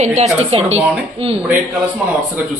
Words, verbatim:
Fantastic అండి. ఇప్పుడు eight colours మనం వరుసగా